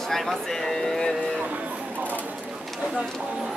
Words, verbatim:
いらっしゃいませ。